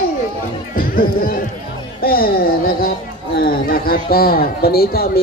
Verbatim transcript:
แม่นะครับอ่านะครับก็วันนี้ก็มี